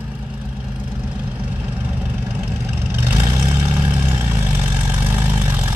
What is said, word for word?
(no speech)